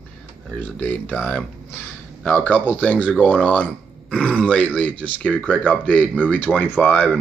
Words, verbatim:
There's the date and time. Now, a couple things are going on lately. Just to give you a quick update. Movie twenty-five and